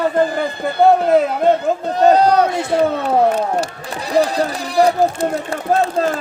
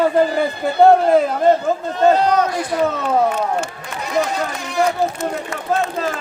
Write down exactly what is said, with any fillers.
El respetable, a ver, ¿dónde está el público? Los candidatos de Metrapalma.